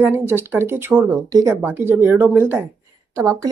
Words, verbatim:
यानी जस्ट करके छोड़ दो, ठीक है। बाकी जब एयर ड्रॉप मिलता है तब आपके